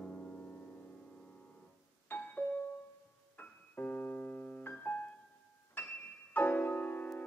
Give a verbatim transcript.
(no speech)